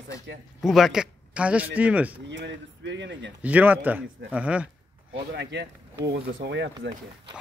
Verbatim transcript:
Bu bakka qancha sut deymiz? yigirma litr sut bergan ekan. yigirma ta. Aha. Hozir aka qo'g'izda sog'ayapmiz aka.